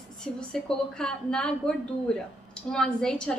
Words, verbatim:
se você colocar na gordura. Um azeite